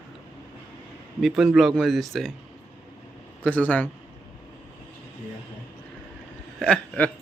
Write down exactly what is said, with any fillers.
मी पण ब्लॉगमध्ये दिसतोय कसं सांग